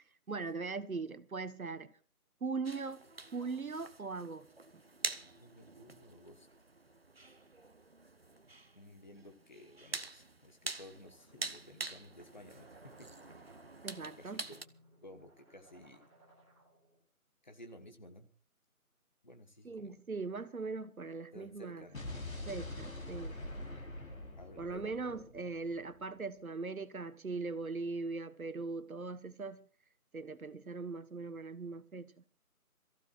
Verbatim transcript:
Bueno, te voy a decir, puede ser junio, julio o agosto. Viendo que, bueno, es que todos nos independizamos de España, ¿no? Exacto. Como que casi, casi es lo mismo, ¿no? Bueno, sí. Sí, como sí, más o menos para las mismas fechas, sí. Por lo menos, eh, la parte de Sudamérica, Chile, Bolivia, Perú, todas esas se independizaron más o menos para las mismas fechas.